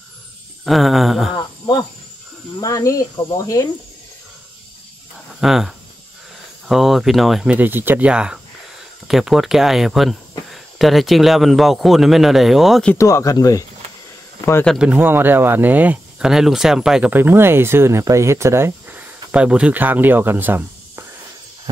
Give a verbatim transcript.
อ่าอ่าบ่มานี่ก็บ่เห็นอ่าโอ้พี่น้อยไม่ได้จัดยาแกปวดแกไอเพิ่นแต่แท้จริงแล้วมันเบาคู่นี่ไม่น่าได้โอ้ขี้ตัวกันเว้ยปล่อยกันเป็นห่วงมาแต่ว่านี้คันให้ลุงแซมไปกับไปเมื่อยซื่อเนี่ยไปเฮ็ดจะได้ไปบุทึกทางเดียวกันซ้ำ